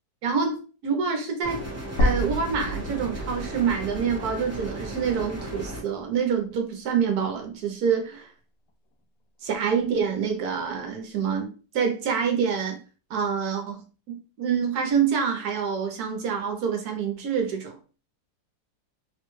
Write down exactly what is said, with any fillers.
然后如果是在呃沃尔玛这种超市买的面包，就只能是那种吐司了，那种都不算面包了，只是夹一点那个什么，再加一点呃嗯花生酱，还有香蕉，做个三明治这种。